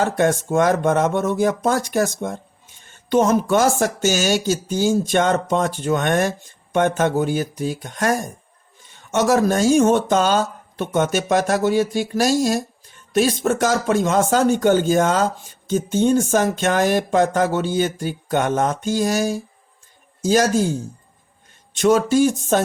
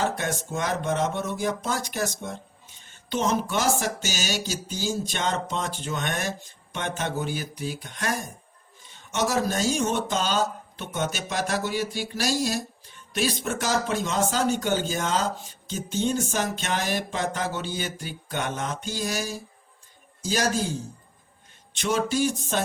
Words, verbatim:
का स्क्वायर बराबर हो गया पाँच का स्क्वायर। तो हम कह सकते हैं कि तीन चार पाँच जो है पाइथागोरीय त्रिक है। अगर नहीं होता तो कहते पाइथागोरीय त्रिक नहीं है। तो इस प्रकार परिभाषा निकल गया कि तीन संख्याएं पाइथागोरीय त्रिक कहलाती है। यदि छोटी